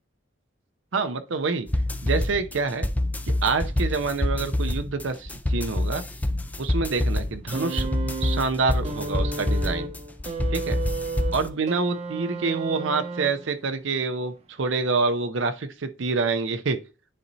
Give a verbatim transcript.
हाँ, मतलब वही, जैसे क्या है कि आज के ज़माने में अगर कोई युद्ध का सीन होगा, उसमें देखना कि धनुष शानदार होगा उसका डिज़ाइन, ठीक है? और बिना वो तीर के वो हाथ से ऐसे करके वो छोड़ेगा और वो ग्राफिक्स से तीर आएँगे